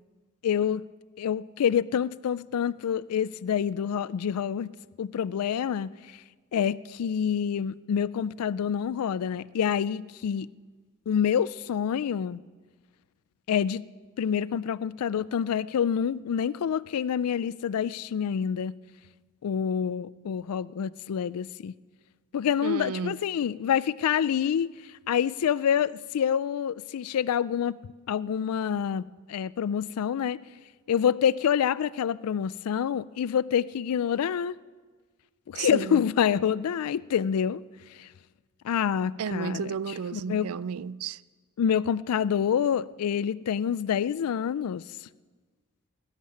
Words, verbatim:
eu, eu queria tanto, tanto, tanto esse daí do, de Hogwarts. O problema é que meu computador não roda, né? E aí que o meu sonho é de primeiro comprar um computador, tanto é que eu não, nem coloquei na minha lista da Steam ainda o, o Hogwarts Legacy. Porque não hum. dá, tipo assim, vai ficar ali, aí se eu ver, se eu se chegar alguma, alguma é, promoção, né? Eu vou ter que olhar para aquela promoção e vou ter que ignorar. Porque Sim. não vai rodar, entendeu? Ah, é cara, muito doloroso, tipo, meu, realmente. Meu computador, ele tem uns dez anos.